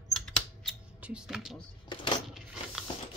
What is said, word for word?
Two staples.